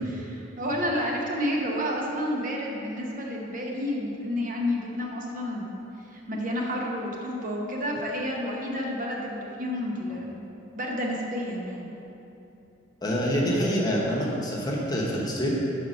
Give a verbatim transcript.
هو أنا اللي عرفته إن هي جوّها أصلًا بارد بالنسبة للباقي، لإن يعني فيتنام أصلًا مليانة حَر ورطوبة وكده، فهي الوحيدة البلد اللي فيهم ال باردة نسبيًا يعني. آآ هي دي حقيقة، يعني أنا كنت سافرت في الصيف